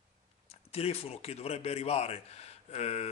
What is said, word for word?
telefono che dovrebbe arrivare eh,